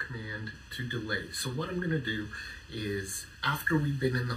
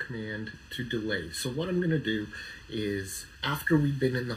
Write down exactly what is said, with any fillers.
Command to delay. So what I'm going to do is, after we've been in the